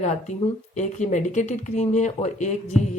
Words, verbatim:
लगाती हूँ। एक ये मेडिकेटेड क्रीम है और एक जी